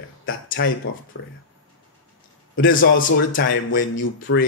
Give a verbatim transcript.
that type of prayer. But there's also the time when you pray